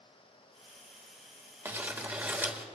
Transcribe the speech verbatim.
(no speech)